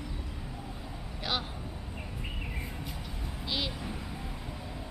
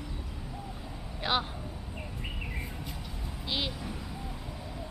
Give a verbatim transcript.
Ja. I